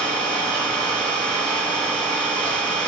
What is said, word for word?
(no speech)